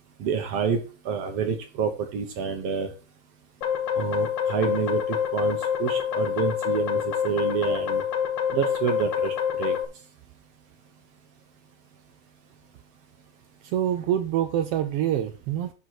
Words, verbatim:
They hype uh, average properties and uh, uh, hide negative points, push urgency unnecessarily, and that's where the trust breaks. So good brokers are rare, you know.